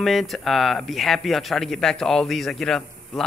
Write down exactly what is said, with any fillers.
comment. Uh, be happy. I'll try to get back to all of these. I get a